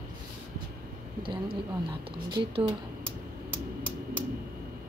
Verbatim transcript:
Then i-on natin dito.